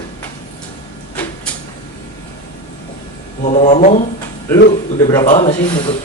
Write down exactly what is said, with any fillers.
Ngomong-ngomong, lu udah berapa lama sih ikut